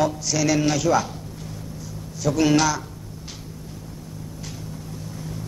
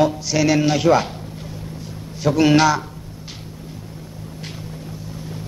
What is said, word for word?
青年の日は諸君が